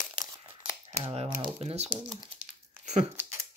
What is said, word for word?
How do I want to open this one?